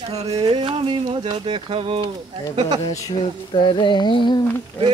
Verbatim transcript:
আরে আমি মজা দেখাবো এবারে সুতরে